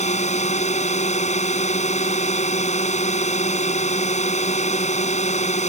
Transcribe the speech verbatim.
(no speech)